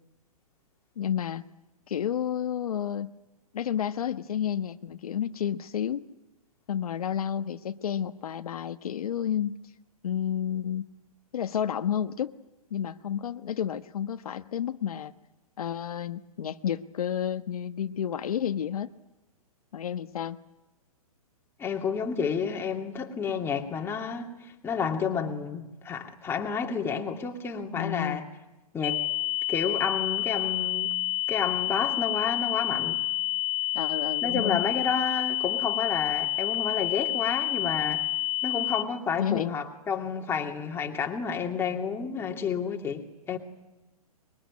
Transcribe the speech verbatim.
Nhưng mà kiểu ờ, nói chung đa số thì chị sẽ nghe nhạc mà kiểu nó chill một xíu, xong rồi lâu lâu thì sẽ chen một vài bài kiểu um, tức là sôi động hơn một chút, nhưng mà không có, nói chung là không có phải tới mức mà ờ, nhạc giật ờ, như đi đi quẩy hay gì hết. Còn em thì sao? Em cũng giống chị á, em thích nghe nhạc mà nó nó làm cho mình thoải thoải mái, thư giãn một chút chứ không phải là Ừ. nhạc, kiểu, âm cái âm cái âm bass nó quá nó quá mạnh. ờ ờ, Nói Cũng chung là đúng. mấy cái đó cũng không phải là em cũng không phải là ghét quá, nhưng mà nó cũng không có phải Em phù bị hợp trong hoàn hoàn cảnh mà em đang muốn, ơ, chill á chị. Em